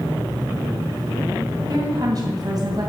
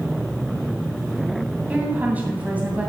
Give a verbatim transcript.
Your punishment for his neglect